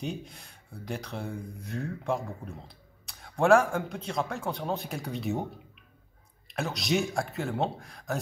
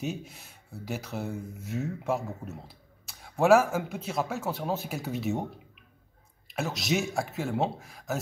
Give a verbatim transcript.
possibilité d'être vu par beaucoup de monde. Voilà un petit rappel concernant ces quelques vidéos. Alors j'ai actuellement un